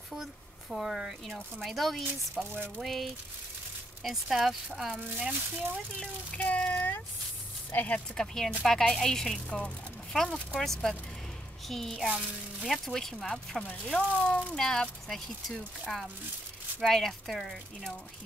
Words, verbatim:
food for, you know, for my doggies while we're away and stuff. Um, and I'm here with Lucas. I had to come here in the back. I, I usually go on the front, of course, but he, um, we have to wake him up from a long nap that he took um, right after, you know, he